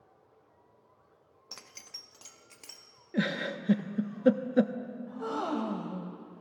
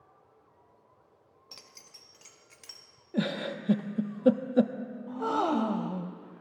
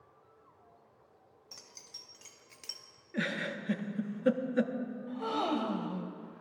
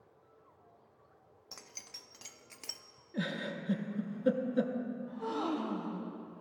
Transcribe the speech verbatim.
(no speech)